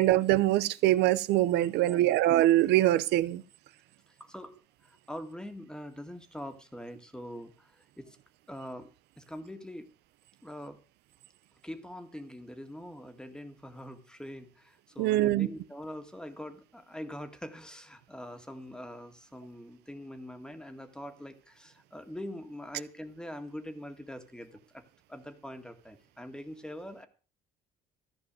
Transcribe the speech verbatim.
Kind of the most famous moment when we are all rehearsing. So our brain uh, doesn't stop, right? So it's uh, it's completely uh, keep on thinking. There is no uh, dead end for our brain. So when I take Hmm. shower also, i got i got uh, some uh, something in my mind, and I thought like uh, doing m- I can say I'm good at multitasking at, the, at at that point of time. I'm taking shower